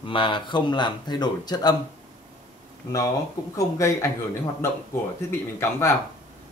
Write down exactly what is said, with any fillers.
mà không làm thay đổi chất âm. Nó cũng không gây ảnh hưởng đến hoạt động của thiết bị mình cắm vào.